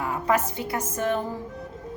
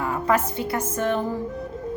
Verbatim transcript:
a pacificação,